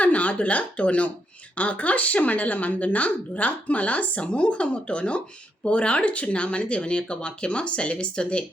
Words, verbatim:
నాదులతోనూ ఆకాశ మండలమందున్న దురాత్మల సమూహముతోనూ పోరాడుచున్నామని దేవుని యొక్క వాక్యము సెలవిస్తుంది.